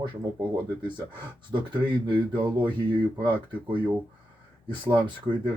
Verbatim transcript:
можемо погодитися з доктриною, ідеологією, практикою ісламської держави.